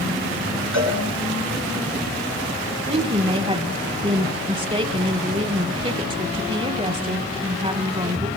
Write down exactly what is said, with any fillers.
think we may have been mistaken in believing the tickets were to be adjusted and having gone